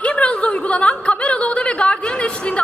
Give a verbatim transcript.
İmralı'da uygulanan kameralı oda ve gardiyan eşliğinde